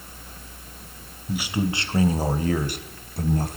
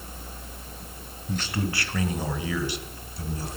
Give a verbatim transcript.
We stood straining our ears, but nothing.